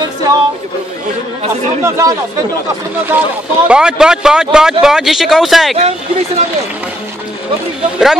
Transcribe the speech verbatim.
Strom na záda, zvednout a strom na záda. Pojď, pojď, pojď, pojď, pojď, ještě kousek. Dobrý, dobrý.